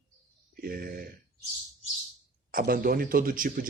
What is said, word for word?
É, abandone todo tipo de